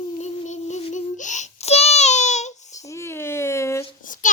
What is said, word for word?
Cheese. Cheese.